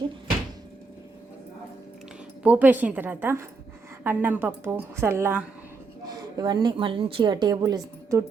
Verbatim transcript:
పోపు వేసిన తర్వాత అన్నం పప్పు సల్ల ఇవన్నీ మంచిగా టేబుల్